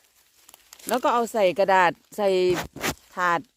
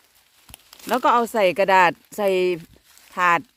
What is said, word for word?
แล้วก็เอาใส่กระดาษใส่ถาด